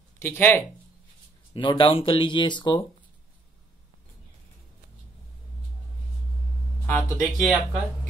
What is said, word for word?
ठीक है, note down कर लीजिए इसको। हाँ, तो देखिए आपका